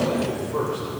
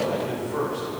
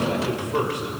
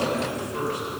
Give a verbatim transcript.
First.